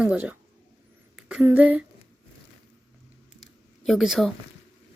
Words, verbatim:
거죠. 근데 여기서